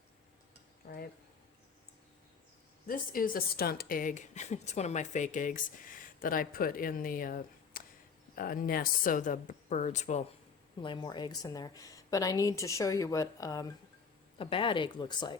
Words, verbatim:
right? This is a stunt egg. It's one of my fake eggs that I put in the uh, uh, nest so the birds will lay more eggs in there. But I need to show you what um, a bad egg looks like.